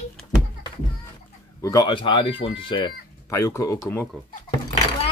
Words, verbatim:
We got as hard as one to say Payuka Ukumoko.